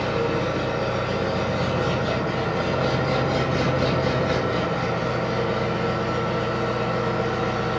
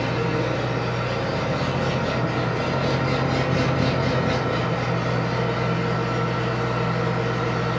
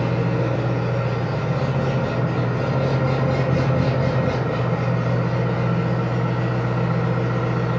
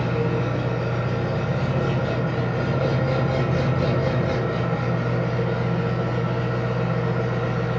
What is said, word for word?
(no speech)